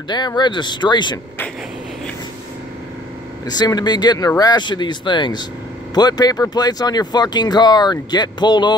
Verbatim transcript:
Damn registration. They seem to be getting a rash of these things. Put paper plates on your fucking car and get pulled over.